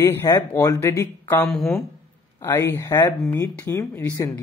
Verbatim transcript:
They have already come home. I have met him recently.